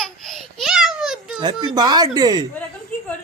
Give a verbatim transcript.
Happy birthday.